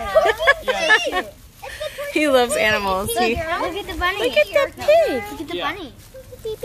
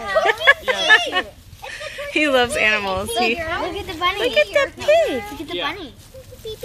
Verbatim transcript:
He loves animals. Look, he, look at the bunny. Look at the pig. Look at the bunny.